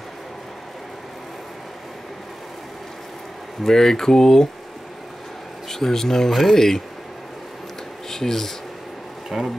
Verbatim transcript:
Very cool. So there's no, hey, she's trying to